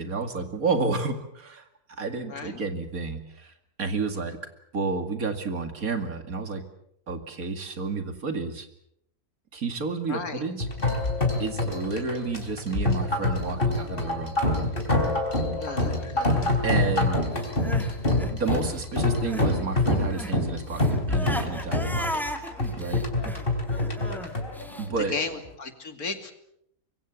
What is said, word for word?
And I was like, "Whoa, I didn't take Right? anything." And he was like, "Well, we got you on camera." And I was like, "Okay, show me the footage." He shows me the Right. footage. It's literally just me and my friend walking out of the room. Mm, mm. And the most suspicious thing was my friend had his hands in his pocket and he didn't have a wallet, right? The But game was, like, too big f